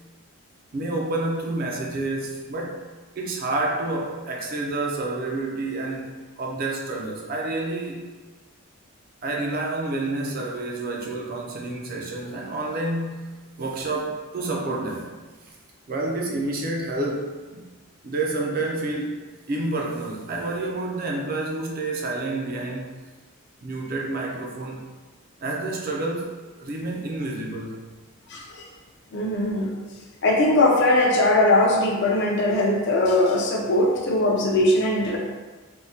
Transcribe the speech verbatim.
may open up through messages, but it's hard to access the severity and of their struggles. I really I rely on wellness surveys, virtual counseling sessions, and online workshop to support them. While this initiate help, they sometimes feel impersonal. I worry about the employees who stay silent behind muted microphone as the struggles remain invisible. Mhm. I think offline H R allows deeper mental health uh, support through observation and